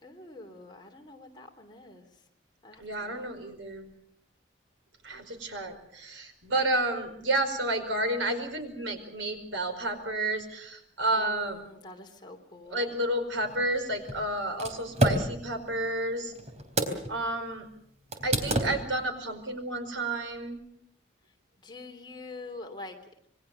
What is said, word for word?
Ooh, I don't know what that one is. I yeah, I don't know either. I have to check. But um, yeah. So I garden. I've even make, made bell peppers. Um, mm, that is so cool. Like little peppers, like uh, also spicy peppers. Um, I think I've done a pumpkin one time. Do you like